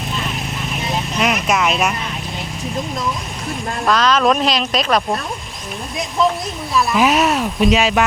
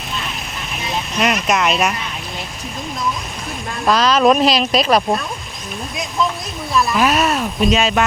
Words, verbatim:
ห่างกายละป้าล้นแหงเต็กละพวกว้าวคุณยายบ้า